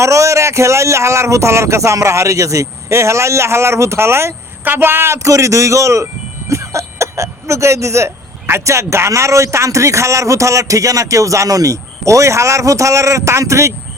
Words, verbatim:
আরো এরা খেলাইলে হালার ভূত হালার কাছে আমরা হারি গেছি। এই হেলাইলে হালার ভূত হালায় কাবাত করি দুই গোল ঢুকাই দিছে। আচ্ছা গানার ওই তান্ত্রিক হালার ভূত হালার ঠিকানা কেউ জানোনি? ওই হালার ভূত হালারের তান্ত্রিক